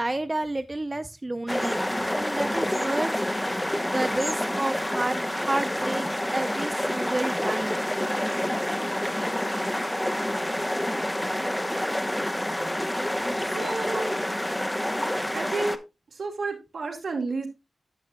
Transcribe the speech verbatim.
died a little less lonely. And that is worth the risk of heart, heartbreak every single time. So I think so for a person lis-